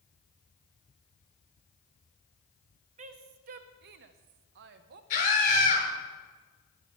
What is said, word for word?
Mister Penis, I hope. Ah!